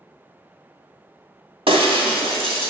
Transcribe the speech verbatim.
(no speech)